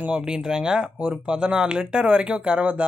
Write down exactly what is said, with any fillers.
அப்படின்றாங்க. ஒரு பதினாலு லிட்டர் வரைக்கும் கறவை